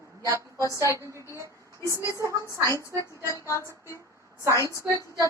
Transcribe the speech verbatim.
ये आपकी first identity है। इसमें से हम साइन स्क्वायर थीटा निकाल सकते हैं। Sine square theta